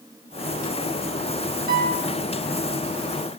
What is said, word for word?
(no speech)